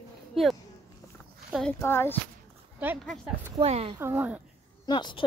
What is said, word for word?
Yeah. So guys, don't press that square. I won't. That's too